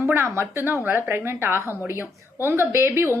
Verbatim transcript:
நம்பினா மட்டும்தான் உங்களால் ப்ரெக்னென்ட் ஆக முடியும். உங்கள் பேபி